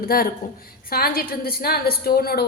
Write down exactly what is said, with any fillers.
தான் இருக்கும். சாஞ்சிட்டு இருந்துச்சுன்னா அந்த ஸ்டோனோட